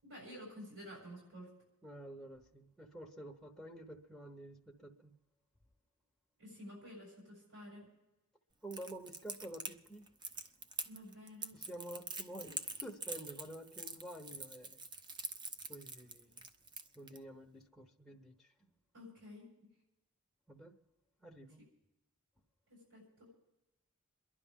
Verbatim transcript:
Beh, io l'ho considerato uno sport. Eh, allora sì, e forse l'ho fatto anche per più anni rispetto a te. Eh sì, ma poi ho lasciato stare. Oh mamma, mi scappa la pipì, Va bene. ci siamo un attimo, sospende, vado un attimo in bagno e poi continuiamo il discorso, che dici? Ok, Vabbè, arrivo. sì, ti aspetto.